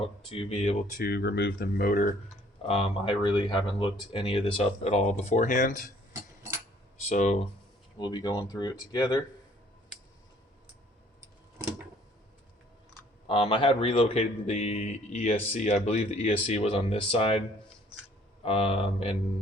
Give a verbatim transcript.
to be able to remove the motor. Um, I really haven't looked any of this up at all beforehand, so we'll be going through it together. Um, I had relocated the E S C. I believe the E S C was on this side, um, and